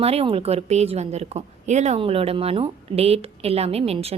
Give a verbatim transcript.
மாதிரி உங்களுக்கு ஒரு பேஜ் வந்திருக்கும். இதில் உங்களோட மனு டேட் எல்லாமே மென்ஷன்